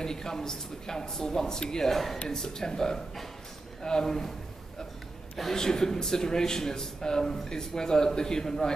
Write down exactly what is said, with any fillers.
He comes to the council once a year in September. Um, an issue for consideration is, um, is whether the Human Rights